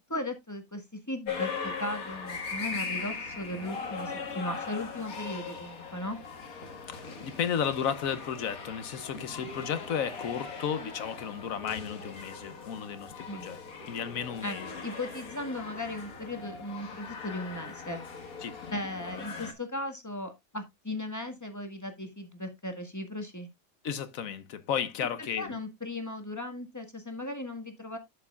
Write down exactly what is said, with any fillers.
Tu hai detto che questi feedback cadono più o meno a ridosso dell'ultima settima cioè l'ultimo periodo comunque, no? Dipende dalla durata del progetto, nel senso che se il progetto è corto, diciamo che non dura mai meno di un mese, uno dei nostri Mh. progetti, quindi almeno un Ecco, mese. ipotizzando magari un periodo un progetto di un mese, Sì. ehm, in questo caso a fine mese voi vi date i feedback reciproci? Esattamente. Poi E chiaro perché che non prima o durante? Cioè se magari non vi trova